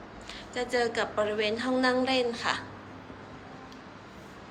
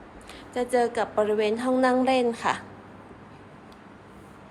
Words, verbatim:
จะเจอกับบริเวณห้องนั่งเล่นค่ะ